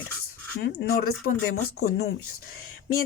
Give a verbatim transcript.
números. ¿Mm? No respondemos con números. Mientras